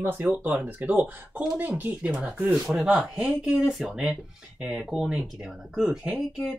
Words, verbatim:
ますよとあるんですけど、更年期ではなく、これは閉経ですよね。えー、更年期ではなく、閉経